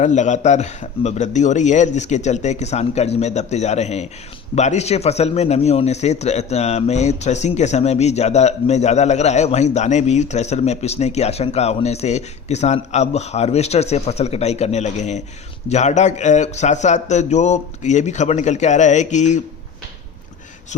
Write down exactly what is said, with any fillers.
लगातार वृद्धि हो रही है, जिसके चलते किसान कर्ज में दबते जा रहे हैं। बारिश से फसल में नमी होने से में थ्रेसिंग के समय भी ज़्यादा में ज़्यादा लग रहा है। वहीं दाने भी थ्रेसर में पिसने की आशंका होने से किसान अब हार्वेस्टर से फसल कटाई करने लगे हैं। झारडा साथ साथ जो ये भी खबर निकल के आ रहा है कि